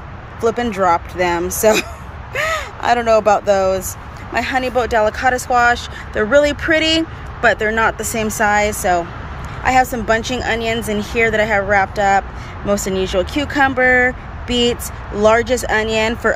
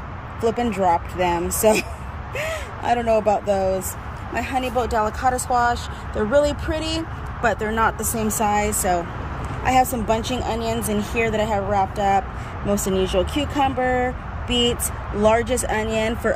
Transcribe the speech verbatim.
flippin' dropped them. So I don't know about those. My Honeyboat Delicata squash, they're really pretty, but they're not the same size. So I have some bunching onions in here that I have wrapped up. Most unusual cucumber, beets, largest onion for